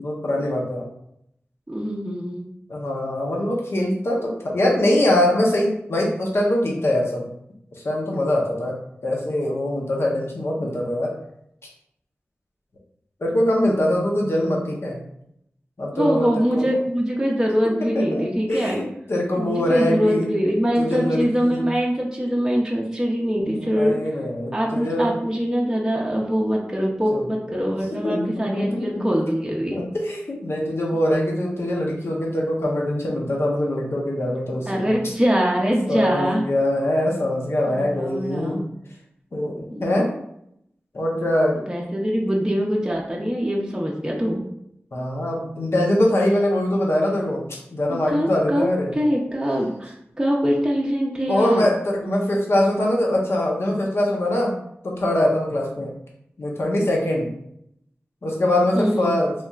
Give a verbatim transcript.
बहुत पुरानी बात है। हम्म। हाँ मतलब वो खेलता तो था यार, नहीं यार मैं सही भाई, उस टाइम तो ठीक था यार सब। उस टाइम तो मजा आता था, ऐसे वो होता था, टेंशन बहुत मिलता था यार। तेरे को कम मिलता था तो तू जल मत, ठीक है। अब तो हो हो तेरे को मुझे मुझे कोई जरूरत भी नहीं थी, ठीक है। तेरे को वो मुझे हो रहा कोई है कि जरूरत भी नहीं थी, मैं इन तुझे सब चीजों में लड़की। मैं इन सब चीजों में इंटरेस्टेड ही नहीं थी सर। नहीं नहीं आप तुझे मुझ आप लग मुझे ना ज्यादा वो मत करो, पोक जो मत करो, वरना मैं आपकी सारी असलियत खोल दूंगी अभी। नहीं तुझे वो हो रहा है कि तु, तुझे लड़की होगी, तेरे को कम अटेंशन मिलता था अपने लड़कों के घर में, तो अरे इसलिए। जा, अरे जा। समझ गया है, समझ गया है, कोई बताओ ना। नहीं। तो है। हम्म, और क्या। तो ऐसे तेरी बुद्धि में कुछ जाता नहीं है, ये समझ गया तू। हाँ इंटेलिजेंट तो था ही, मैंने वो भी तो बताया ना तेरे को, ज्यादा मार्क्स कब बता देते कब मेरे। थे, कब कब इंटेलिजेंट थे और मैं आप? तेरे- मैं फिफ्थ क्लास में था ना जब, अच्छा जब मैं फिफ्थ क्लास में था ना, तो थर्ड आया था मैं क्लास में। नहीं थर्ड नहीं, सेकंड। उसके बाद में फिर हम्म। फर्स्ट।